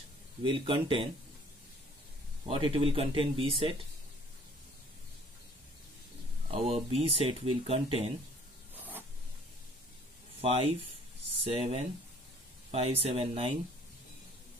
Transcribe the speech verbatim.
will contain, what it will contain? B set. Our B set will contain five, seven, five, seven, nine,